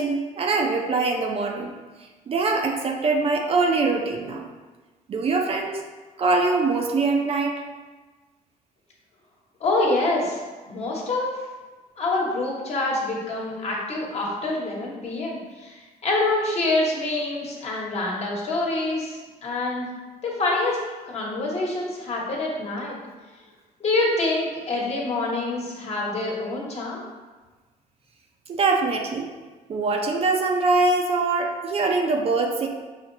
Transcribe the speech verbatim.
and I reply in the morning. They have accepted my early routine now. Do your friends call you mostly at night? Oh, yes, most of our group chats become active after eleven p m. Everyone shares memes and random stories, and the funniest conversations happen at night. Do you think early mornings have their own charm? Definitely. Watching the sunrise or hearing the birds sing